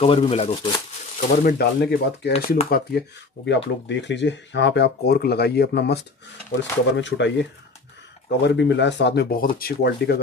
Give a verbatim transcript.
Cover भी मिला है दोस्तों। कवर में डालने के बाद कैसी लुक आती है वो भी आप लोग देख लीजिए। यहाँ पे आप कॉर्क लगाइए अपना मस्त और इस कवर में छुटाइए। कवर भी मिला है साथ में, बहुत अच्छी क्वालिटी का